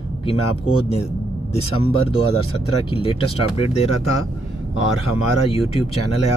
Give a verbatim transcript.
कि मैं आपको दिसंबर दो हज़ार सत्रह की लेटेस्ट अपडेट दे रहा था। और हमारा यूट्यूब चैनल है